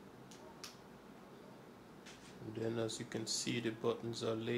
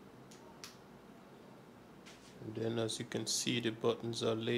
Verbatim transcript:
And then as you can see, the buttons are labeled.